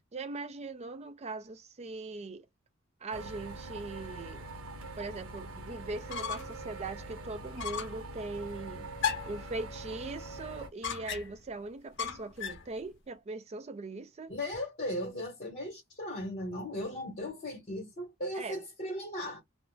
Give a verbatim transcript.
Já imaginou, no caso, se a gente, por exemplo, vivesse numa sociedade que todo mundo tem um feitiço e aí você é a única pessoa que não tem? Já pensou sobre isso? Meu Deus, ia ser meio estranho, né? Não, eu não tenho feitiço, eu ia ser É, discriminado.